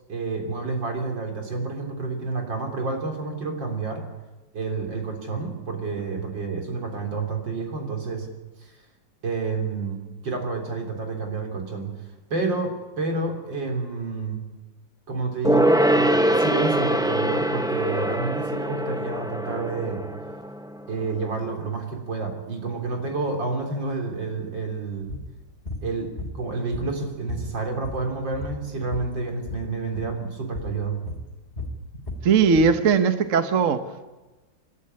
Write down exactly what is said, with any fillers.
eh, muebles varios en la habitación, por ejemplo, creo que tiene la cama, pero igual de todas formas quiero cambiar el, el colchón porque, porque es un departamento bastante viejo, entonces em, quiero aprovechar y tratar de cambiar el colchón. Pero, pero, em, como te dije, sí, no sé, porque realmente sí me gustaría tratar de eh, llevarlo lo más que pueda. Y como que no tengo, aún no tengo el, el, el, el, como el vehículo necesario para poder moverme, si realmente me, me vendría súper tu ayuda. Sí, es que en este caso